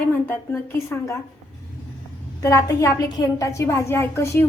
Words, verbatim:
काय म्हणतात नक्की सांगा. तर आता ही आपली खेंगटाची भाजी आहे. कशी